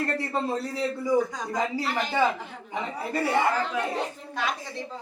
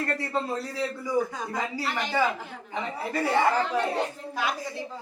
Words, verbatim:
కార్తీక దీపం, మొగిలి రేకులు ఇవన్నీ మధ్య అయిపోయినాయా? కార్తీక దీపం